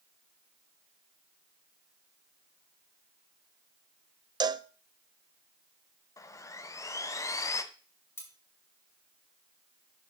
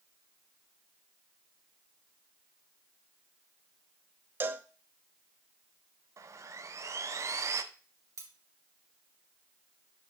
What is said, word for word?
(no speech)